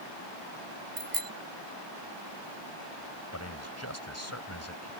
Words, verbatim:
But it is just as certain as it can.